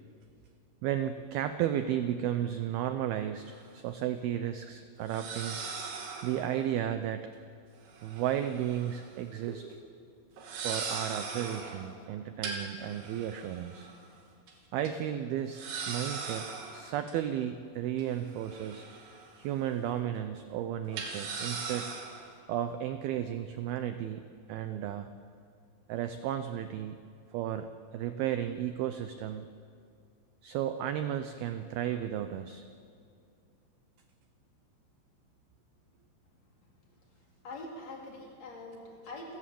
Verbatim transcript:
When captivity becomes normalized, society risks adopting the idea that wild beings exist for our observation, entertainment, and reassurance. I feel this mindset subtly reinforces human dominance over nature instead of encouraging humanity and uh, responsibility for repairing ecosystem so animals can thrive without us. I agree, and I think